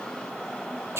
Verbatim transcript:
(no speech)